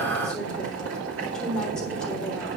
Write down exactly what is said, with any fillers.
Two knights at the table now.